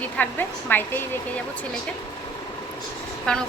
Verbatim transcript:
থাকবে, বাড়িতেই রেখে যাব ছেলেকে, কারণ